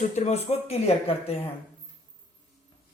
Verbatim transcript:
सूत्र में उसको क्लियर करते हैं।